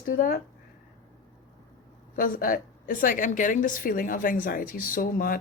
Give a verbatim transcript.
do that. Because uh, it's like I'm getting this feeling of anxiety so much.